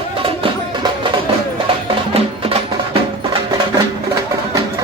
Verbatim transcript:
(no speech)